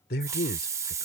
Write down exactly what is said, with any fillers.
There it is.